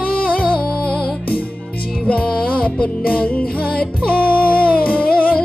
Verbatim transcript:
ชีวาปนนังหายพอ